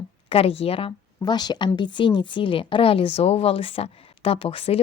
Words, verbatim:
кар'єра, ваші амбіційні цілі реалізовувалися та посилювалися